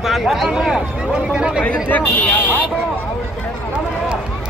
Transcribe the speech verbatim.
बात देख लिया।